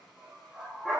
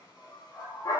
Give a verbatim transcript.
(no speech)